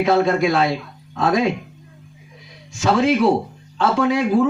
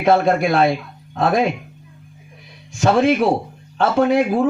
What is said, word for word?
निकाल करके लाए। आ गए। सबरी को अपने गुरु